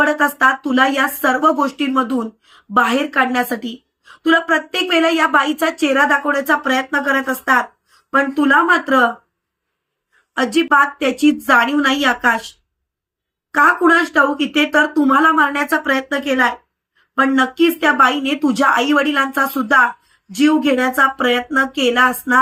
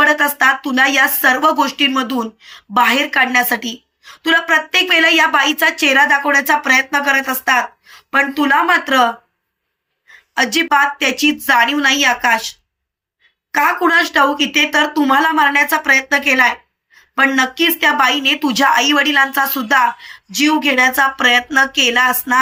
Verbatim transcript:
पडत असतात तुला या सर्व गोष्टींमधून बाहेर काढण्यासाठी. तुला प्रत्येक वेळेला या बाईचा चेहरा दाखवण्याचा प्रयत्न करत असतात, पण तुला मात्र अजिबात त्याची जाणीव नाही. आकाश का कुणास ठाऊक इथे तर तुम्हाला मारण्याचा प्रयत्न केलाय, पण नक्कीच त्या बाईने तुझ्या आई वडिलांचा सुद्धा जीव घेण्याचा प्रयत्न केला असणार.